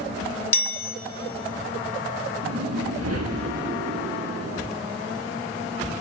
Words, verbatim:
(no speech)